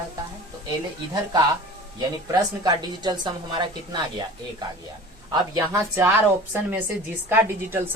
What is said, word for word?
रहता है। तो एल इधर का यानी प्रश्न का डिजिटल सम हमारा कितना आ गया, एक आ गया। अब यहाँ चार ऑप्शन में से जिसका डिजिटल